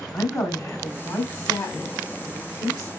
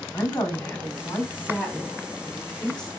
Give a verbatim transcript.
I'm going to have a white satin piece